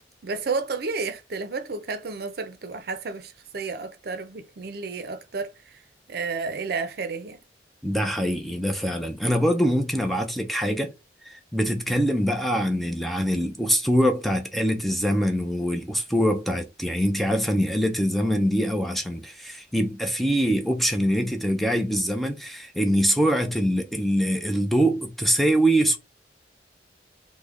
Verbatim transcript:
بس هو طبيعي اختلافات وجهات النظر بتبقى حسب الشخصية اكتر، بتميل لايه اكتر، آه الى اخره يعني. ده حقيقي، ده فعلا. انا برضو ممكن ابعت لك حاجة بتتكلم بقى عن ال... عن الأسطورة بتاعت آلة الزمن، والأسطورة بتاعت، يعني انت عارفة ان آلة الزمن دي، او عشان يبقى في اوبشن ان انت ترجعي بالزمن، ان سرعة ال... ال... الضوء تساوي